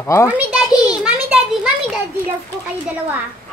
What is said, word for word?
Mami, Daddy! Mami, Daddy! Mami, Daddy! Love ko kayo dalawa.